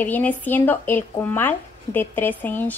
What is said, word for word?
que viene siendo el comal de trece inches.